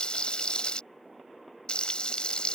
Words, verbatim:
(no speech)